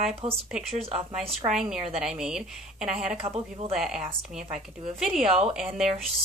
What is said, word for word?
I posted pictures of my scrying mirror that I made, and I had a couple people that asked me if I could do a video, and they're